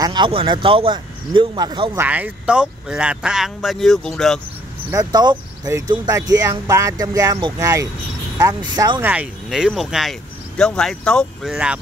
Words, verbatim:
Ăn ốc là nó tốt á, nhưng mà không phải tốt là ta ăn bao nhiêu cũng được. Nó tốt thì chúng ta chỉ ăn ba trăm gam một ngày, ăn sáu ngày, nghỉ một ngày, chứ không phải tốt là